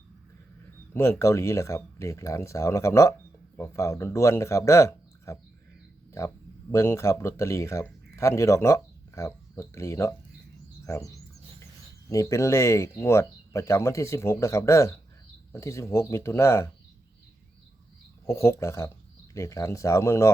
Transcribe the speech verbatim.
เมืองเกาหลีแหละครับเด็กหลานสาวนะครับเนาะบอกฝ่าวด่วนๆนะครับเด้อครับจับเบิ้งครับลอตเตอรี่ครับท่านอยู่ดอกเนาะครับลอตเตอรี่เนาะครับนี่เป็นเลขงวดประจำวันที่สิบหกนะครับเด้อวันที่สิบหกมิถุนายนหกหกนะครับเลขหลานสาวเมืองนอก